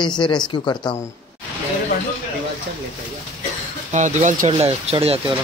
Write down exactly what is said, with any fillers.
इसे रेस्क्यू करता हूँ। हाँ दीवार चढ़ रहा है, चढ़ जाते हो।